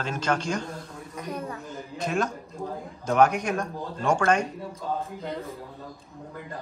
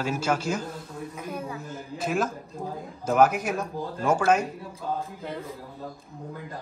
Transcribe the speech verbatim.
दिन क्या किया? खेला। खेला? दबा के खेला? नो पढ़ाई?